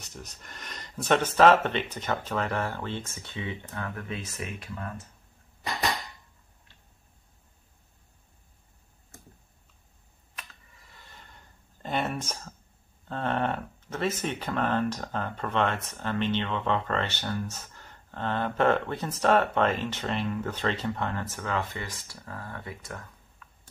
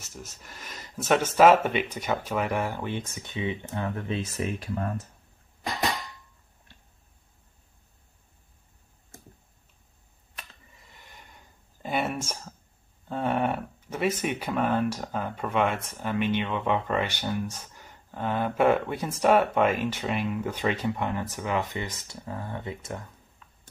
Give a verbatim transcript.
And so to start the vector calculator, we execute uh, the V C command. And uh, the V C command uh, provides a menu of operations, uh, but we can start by entering the three components of our first uh, vector.